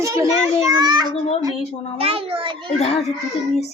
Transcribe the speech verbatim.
নেই শোনা আমার এই ধারা থেকে নিয়ে